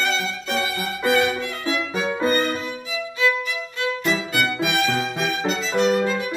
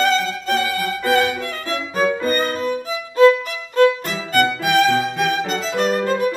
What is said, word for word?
(no speech)